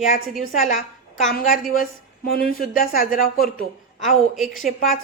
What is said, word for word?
याच दिवसाला कामगार दिवस म्हणून सुद्धा साजरा करतो. अहो एकशे पाच